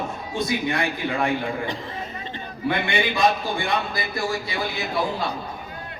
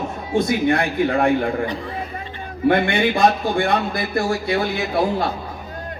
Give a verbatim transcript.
उसी न्याय की लड़ाई लड़ रहे हैं। मैं मेरी बात को विराम देते हुए केवल ये कहूंगा